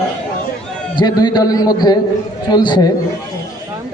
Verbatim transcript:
যে দুই দলের মধ্যে চলছে